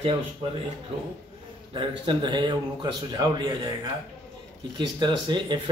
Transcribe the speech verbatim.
क्या उस पर एक जो डायरेक्शन रहे उनका सुझाव लिया जाएगा कि किस तरह से